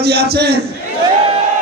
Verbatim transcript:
আছেন